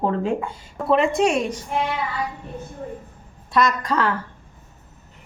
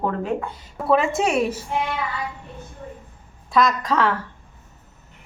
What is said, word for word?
করবে করেছিস থাক খা